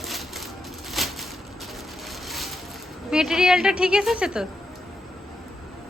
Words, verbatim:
মেটেরিয়ালটা ঠিক এসেছে তো?